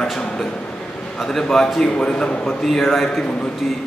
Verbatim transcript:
ഉണ്ട്. അതിൽ ബാക്കി വരുന്ന മുപ്പത്തി ഏഴായിരത്തി മുന്നൂറ്റി